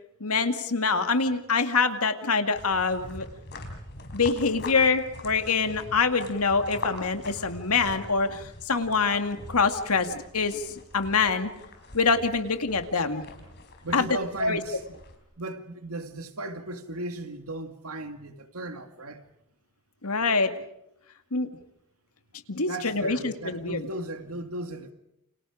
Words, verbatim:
men's smell. I mean, I have that kind of behavior wherein I would know if a man is a man or someone cross dressed is a man without even looking at them. But I you have this don't very find, strict- but des- despite the perspiration, you don't find it a turn off, right? Right. I mean, these That's generations the are really that those weird. those are those, those are the